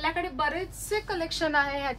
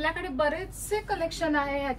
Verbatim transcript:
आपल्याकडे बरेचसे कलेक्शन आहे